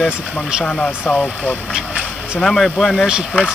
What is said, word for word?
deset mališana sa ovog područja. Sa nama je Bojan Nešić, predsjednik